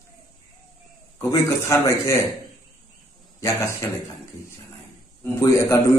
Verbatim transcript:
Kowe kesan wae ya kasih lekan ke sana. Umpui akademi